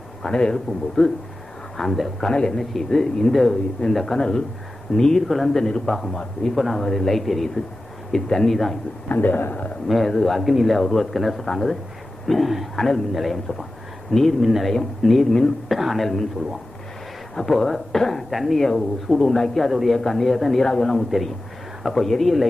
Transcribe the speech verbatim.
கனலை எழுப்பும்போது அந்த கனல் என்ன செய்யுது, இந்த இந்த கனல் நீர் கலந்த நெருப்பாக மாறுது. இப்போ நான் அது லைட் எரியுது, இது தண்ணி தான். இது அந்த இது அக்னியில் உருவத்துக்கு என்ன சொல்கிறாங்க, அனல் மின் நிலையம் சொல்கிறான். நீர் மின் நிலையம், நீர் மின் அனல் மின் சொல்லுவான். அப்போது தண்ணியை சூடு உண்டாக்கி அதோடைய நீரை தான் நீராவியெல்லாம் உங்களுக்கு தெரியும். அப்போ எரிய